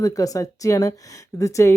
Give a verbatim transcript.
നിൽക്കുക. സച്ചിയാണ് ഇത് ചെയ്ത്